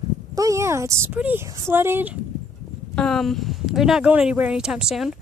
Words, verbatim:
But yeah, it's pretty flooded. Um, we're not going anywhere anytime soon.